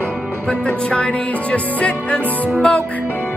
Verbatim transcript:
but the Chinese just sit and smoke.